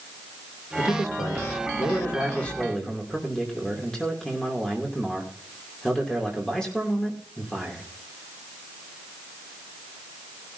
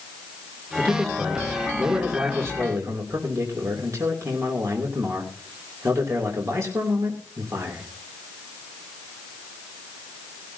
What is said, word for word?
To keep it close, Willie let it rifle slowly from a perpendicular until it came on a line with Mar, held it there like a vice for a moment, and fired.